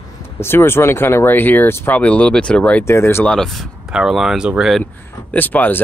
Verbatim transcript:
The sewer's running kind of right here. It's probably a little bit to the right there. There's a lot of power lines overhead. This spot is